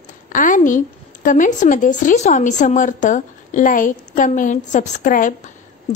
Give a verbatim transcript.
आणि कमेंट्समध्ये Shri Swami Samarth like, comment, subscribe